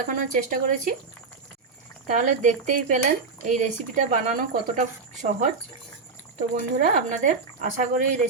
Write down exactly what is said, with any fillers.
দেখানোর চেষ্টা করেছি। তাহলে দেখতেই পেলেন এই রেসিপিটা বানানো কতটা সহজ। তো বন্ধুরা, আপনাদের আশা করি এই